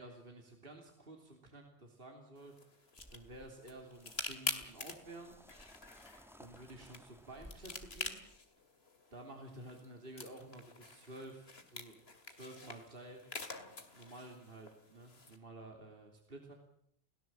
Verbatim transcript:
Also wenn ich so ganz kurz und knackig das sagen soll, dann wäre es eher so das Ding im Aufwärmen. Dann würde ich schon zur Beinpresse gehen. Da mache ich dann halt in der Regel auch immer so bis zwölf, so zwölf mal drei normalen halt, ne, normaler äh, Splitter.